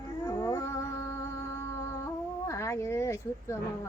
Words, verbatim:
오, 아유, 좋죠.